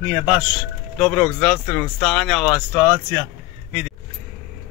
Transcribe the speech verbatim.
Nije baš dobrog zdravstvenog stanja ova situacija.